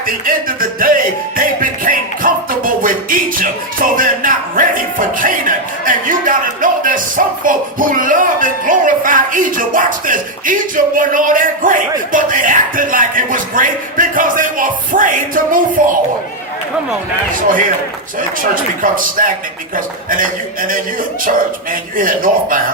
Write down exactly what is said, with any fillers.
At the end of the day, they became comfortable with Egypt, so they're not ready for Canaan. And you got to know there's some folk who love and glorify Egypt. Watch this. Egypt wasn't all that great, but they acted like it was great because they were afraid to move forward. Come on now. So here, so the church becomes stagnant because, and then you, and then you in church, man, you hear northbound.